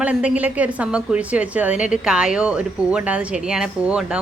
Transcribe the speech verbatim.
നമ്മൾ എന്തെങ്കിലുമൊക്കെ ഒരു സംഭവം കുഴിച്ച് വെച്ച് അതിനൊരു കായോ ഒരു പൂവുണ്ടാകുന്ന ചെടിയാണെങ്കിൽ പൂവ് ഉണ്ടാകും.